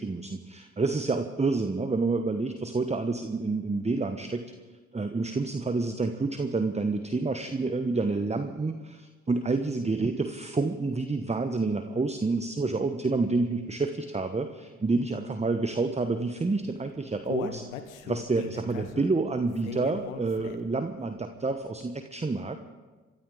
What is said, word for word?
kriegen müssen. Weil das ist ja auch Irrsinn, ne? Wenn man mal überlegt, was heute alles in, in, im W L A N steckt. Äh, Im schlimmsten Fall ist es dein Kühlschrank, dein, deine Teemaschine, irgendwie deine Lampen und all diese Geräte funken wie die Wahnsinnigen nach außen. Das ist zum Beispiel auch ein Thema, mit dem ich mich beschäftigt habe, indem ich einfach mal geschaut habe, wie finde ich denn eigentlich What heraus, what should was der, be ich the sag mal, der resolution of Billo-Anbieter, uh, demonstrate? Lampenadapter aus dem Actionmarkt